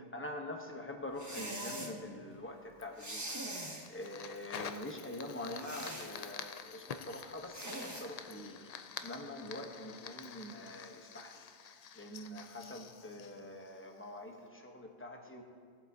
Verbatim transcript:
انا عن نفسي بحب اروح الجيم في الوقت بتاع بالليل. آه، ماليش ايام معينه آه، مش بروحها، بس بحب اروح بالليل لما الوقت يكون آه، يسمح لي، لان حسب آه، مواعيد الشغل بتاعتي